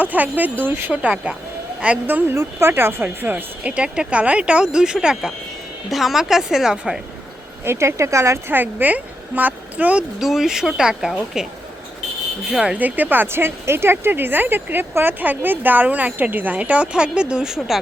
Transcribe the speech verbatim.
থাকবে দুইশো টাকা, একদম লুটপাট অফার ভিউয়ার্স। এটা একটা কালার, এটাও দুইশো টাকা, ধামাকা সেল অফার। এটা একটা কালার থাকবে মাত্র দুইশো টাকা। ওকে ভিউয়ার্স দেখতে পাচ্ছেন, এটা একটা ডিজাইন, এটা ক্রেপ করা থাকবে, দারুণ একটা ডিজাইন, এটাও থাকবে দুইশো টাকা।